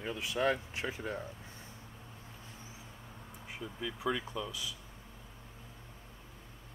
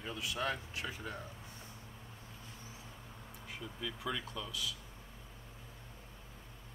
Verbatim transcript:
The other side, check it out. Should be pretty close.